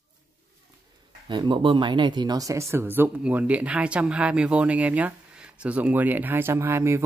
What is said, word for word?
Đấy, mẫu bơm máy này thì nó sẽ sử dụng nguồn điện hai trăm hai mươi vôn anh em nhé. Sử dụng nguồn điện hai trăm hai mươi vôn.